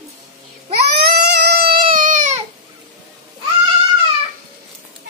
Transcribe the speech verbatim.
(no speech)